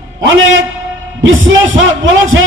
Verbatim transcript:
অনেক বিশ্লেষক বলেছে